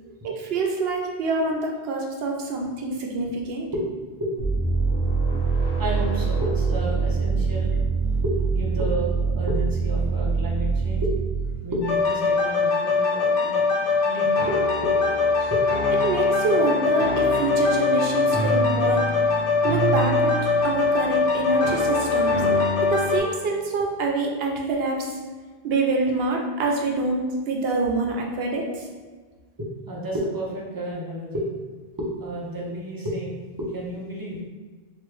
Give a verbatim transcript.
It feels like we are on the cusp of something significant. I hope so. It's uh, essential given the urgency of uh, climate change. We need this technological uh, leap. It makes you wonder if future generations will work, look back at our current energy systems with the same sense of awe and perhaps bewilderment as we do with the Roman aqueducts. Uh, that's a perfect uh, analogy. Uh, they'll be saying, "Can you believe?"